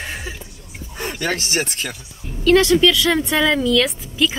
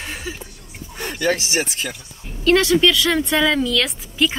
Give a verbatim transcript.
Jak z dzieckiem. I naszym pierwszym celem jest pieka.